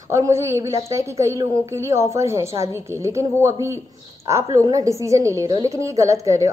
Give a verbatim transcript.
और मुझे ये भी लगता है कि कई लोगों के लिए ऑफर हैं शादी के, लेकिन वो अभी आप लोग ना डिसीजन नहीं ले रहे हो, लेकिन ये गलत कर रहे हो।